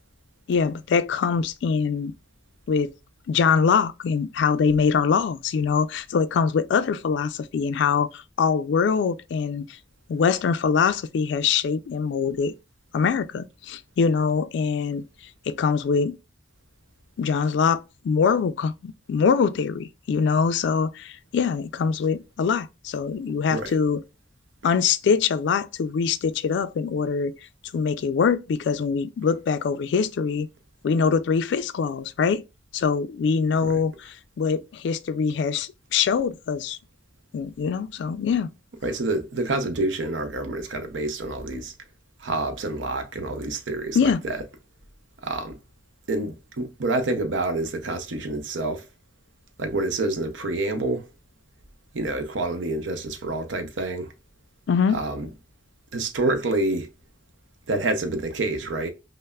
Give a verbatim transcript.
Yeah, but that comes in with John Locke and how they made our laws, you know? So it comes with other philosophy and how our world and Western philosophy has shaped and molded America, you know? And it comes with John Locke moral moral theory, you know? So yeah, it comes with a lot. So you have Right. to unstitch a lot to restitch it up in order to make it work. Because when we look back over history, we know the three fifths clause, right? So we Right. know what history has showed us, you know? So yeah. Right. So the, the Constitution, our government, is kind of based on all these Hobbes and Locke and all these theories Yeah. like that. Um, and what I think about is the Constitution itself, like what it says in the preamble, you know, equality and justice for all type thing. hmm Um, historically, that hasn't been the case, right?